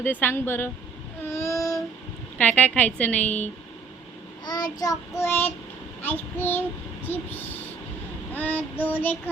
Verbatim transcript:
ते सांग बरं काय काय खायचं नाही. चॉकलेट, आईस्क्रीम, चिप्स, डोरे